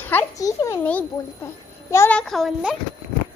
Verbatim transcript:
हर चीज में नहीं बोलता है। जाओ खाओ अंदर।